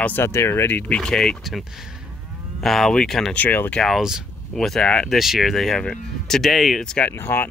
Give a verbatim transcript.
house out there ready to be caked, and uh, we kind of trail the cows with that. This year they haven't. Today it's gotten hot